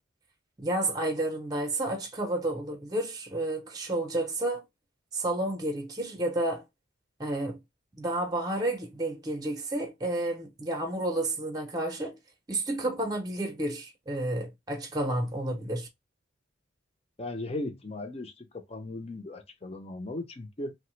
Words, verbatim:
Yaz aylarındaysa açık havada olabilir. E, kış olacaksa salon gerekir ya da e, daha bahara ge- denk gelecekse e, yağmur olasılığına karşı üstü kapanabilir bir e, açık alan olabilir. Bence her ihtimalle üstü kapanılı bir açık alan olmalı. Çünkü